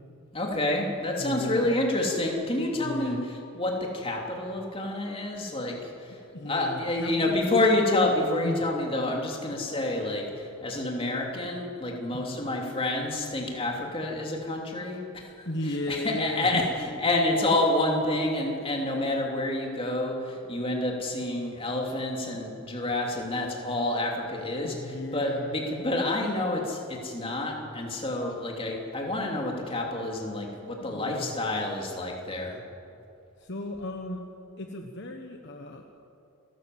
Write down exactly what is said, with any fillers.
Okay, that sounds really interesting. Can you tell me what the capital of Ghana is? Like, uh, you know, before you tell before you tell me though, I'm just gonna say, like, as an American, like most of my friends think Africa is a country. Yeah. and, and it's all one thing, and, and no matter where you go, you end up seeing elephants and giraffes, and that's all Africa is. But but I know it's it's not, and so like I, I want to know what the capital is and like what the lifestyle is like there. So um, it's a very uh,